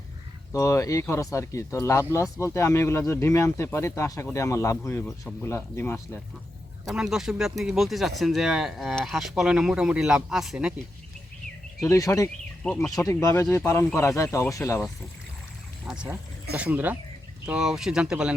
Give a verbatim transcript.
তো এই খরচ আর কি। তো লাভ লস বলতে আমি এগুলো যদি ডিমে আনতে পারি তো আশা করি আমার লাভ হইব সবগুলা ডিমে আসলে আর কি। তার মানে দর্শকদের আপনি কি বলতে চাচ্ছেন যে হাঁস পালনে মোটামুটি লাভ আছে নাকি? যদি সঠিক সঠিকভাবে যদি পালন করা যায় তো অবশ্যই লাভ আছে। আচ্ছা দর্শক বন্ধুরা, তো অবশ্যই জানতে পারলেন